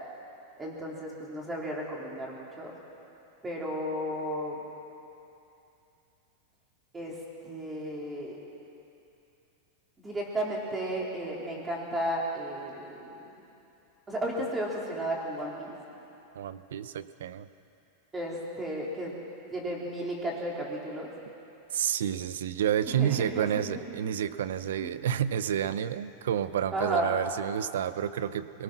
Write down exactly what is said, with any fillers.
Entonces, pues no sabría recomendar mucho, pero este, directamente eh, me encanta, eh, o sea, ahorita estoy obsesionada con One Piece. One Piece, ok. Este, que tiene mil y cacho de capítulos. Sí, sí, sí. Yo de hecho inicié con ese, inicié con ese, ese anime como para empezar a ver si me gustaba, pero creo que